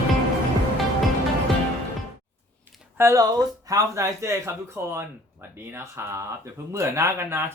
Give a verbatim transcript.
Hello Have a nice day ครับทุกคนสวัสดีนะครับเดี๋ยวเพิ่งเหมือนหน้ากันนะ